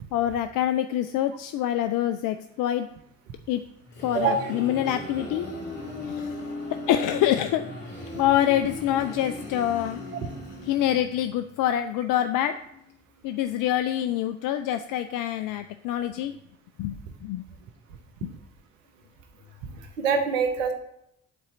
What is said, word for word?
or academic research while others exploit it for a criminal activity, or it is not just uh, inherently good for good or bad. It is really neutral, just like an uh, technology. That make us